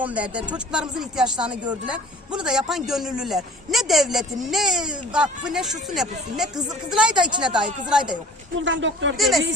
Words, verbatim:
verdiler. Çocuklarımızın ihtiyaçlarını gördüler. Bunu da yapan gönüllüler. Ne devletin, ne vakfı, ne şusu, ne busu, ne Kızıl, Kızılay da içine dahil. Kızılay da yok. Buradan doktor geliyor.